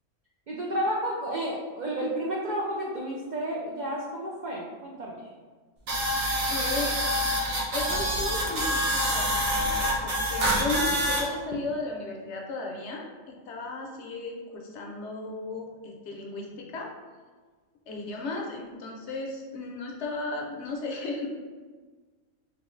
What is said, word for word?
¿Y tu trabajo, eh, el, el primer trabajo que tuviste, Jazz, cómo fue? Cuéntame. Pues eso estuvo complicado, porque yo ni siquiera había salido de la universidad todavía, estaba así cursando este, lingüística e idiomas, entonces no estaba, no sé,